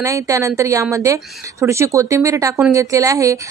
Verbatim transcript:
नाही. त्यानंतर यामध्ये थोडीशी कोथिंबीर टाकून घेतलेली आहे.